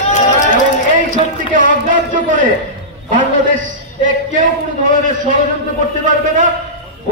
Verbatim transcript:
এবং এই শক্তিকে অগ্রাহ্য করে বাংলাদেশ কেউ কোনো ধরনের ষড়যন্ত্র করতে পারবে না।